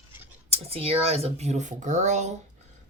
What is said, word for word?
Sierra is a beautiful girl.